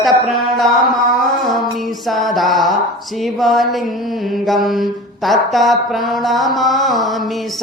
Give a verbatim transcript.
प्रणमामि सदा शिवलिंगं तत प्रणमामि